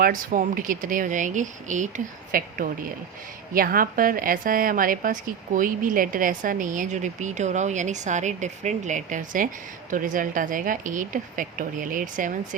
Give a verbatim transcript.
Words formed कितने हो जाएंगे, एट फैक्टोरियल। यहाँ पर ऐसा है हमारे पास कि कोई भी लेटर ऐसा नहीं है जो रिपीट हो रहा हो, यानी सारे डिफरेंट लेटर्स हैं, तो रिज़ल्ट आ जाएगा एट फैक्टोरियल। Eight seven